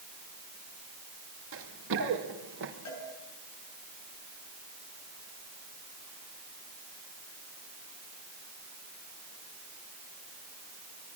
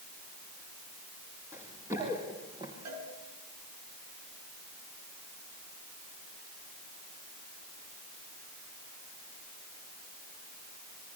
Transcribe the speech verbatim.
(no speech)